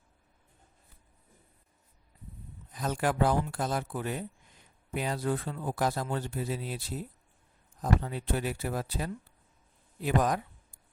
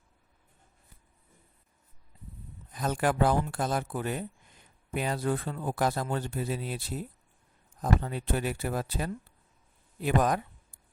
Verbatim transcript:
হালকা brown colour করে পেঁয়াজ, রসুন ও কাঁচামরিচ ভেজে নিয়েছি, আপনারা নিশ্চয়ই দেখতে পাচ্ছেন। এবার